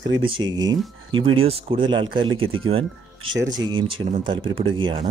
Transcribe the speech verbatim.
Subscribe ചെയ്യുകയും ഈ videos കൂടുതൽ ആൾക്കാരിലേക്ക് എത്തിക്കുവാൻ ഷെയർ ചെയ്യുകയും ചെയ്യണമെന്ന് താല്പര്യപ്പെടുകയാണ്.